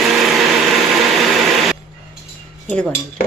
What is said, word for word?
ఇదిగోండి